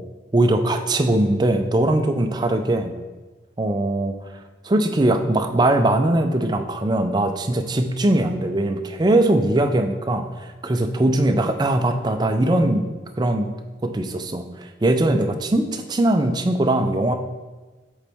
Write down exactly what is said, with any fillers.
오히려 같이 보는데 너랑 조금 다르게 어 솔직히 막 말 많은 애들이랑 가면 나 진짜 집중이 안 돼. 왜냐면 계속 이야기하니까. 그래서 도중에 나가 아 맞다 나 이런 그런 것도 있었어. 예전에 내가 진짜 친한 친구랑 영화